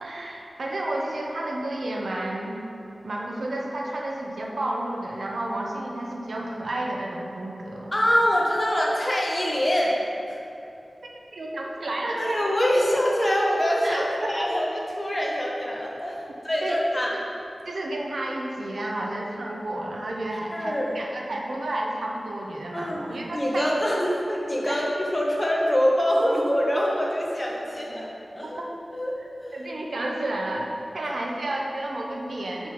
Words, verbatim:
反正我就觉得他的歌也蛮蛮不错，但是他穿的是比较暴露的，然后王心凌她是比较可爱的那种风格。啊，我知道了，蔡依林。我想不起来了。哎呀，我也想起来，我刚想起来了，我突然想起来了。对，就是他，就是跟他一起，然后好像唱过，然后觉得还还两个台风都还差不多，我觉得蛮好。因为他你刚刚你刚刚说穿着暴露，然后我就想起来了。被你想起来了，看来还是要知道某个点。